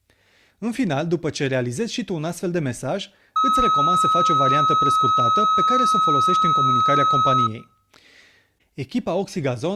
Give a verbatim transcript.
În final, după ce realizezi și tu un astfel de mesaj, îți recomand să faci o variantă prescurtată pe care să o folosești în comunicarea companiei. Echipa Oxygazon